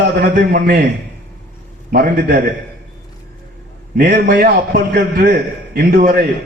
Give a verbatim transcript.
தினத்தையும் பண்ணி மறைந்துட்டாரு. நேர்மையா அப்பல் கற்று இன்று வரை